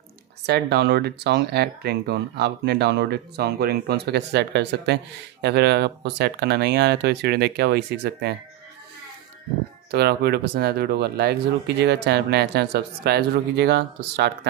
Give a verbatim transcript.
Set downloaded song eight ringtone. आप अपने downloaded song को रिंगटोन्स पे कैसे सेट कर सकते हैं, या फिर अगर आपको सेट करना नहीं आ रहा है तो इस वीडियो देख के वही सीख सकते हैं। तो अगर आपको वीडियो पसंद आए तो वीडियो को लाइक ज़रूर कीजिएगा, चैनल पर नया चैनल सब्सक्राइब ज़रूर कीजिएगा। तो स्टार्ट करते हैं।